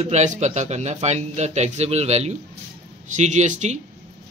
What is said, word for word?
price पता करना है, find the taxable value, C G S T